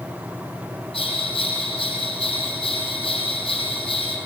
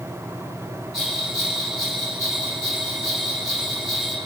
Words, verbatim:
(no speech)